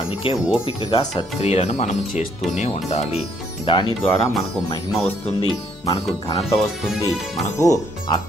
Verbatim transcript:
అందుకే ఓపికగా సత్క్రియలను మనం చేస్తూనే ఉండాలి. దాని ద్వారా మనకు మహిమ వస్తుంది, మనకు ఘనత వస్తుంది, మనకు